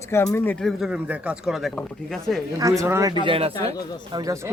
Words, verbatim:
আজকে আমি নেটের ভিতরে কাজ করা দেখাবো, ঠিক আছে? দুই ধরনের ডিজাইন আছে, আমি জাস্ট